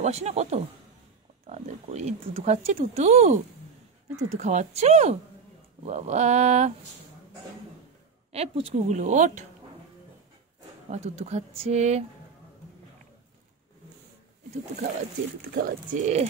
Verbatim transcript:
বসে না কত আদর করি। তুতু খাচ্ছে, তুতু তুতু খাওয়াচ্ছ বাবা। এ পুচকুগুলো ওঠ, তুতু খাচ্ছে, তুতু খাওয়াচ্ছে, তুতু খাওয়াচ্ছে।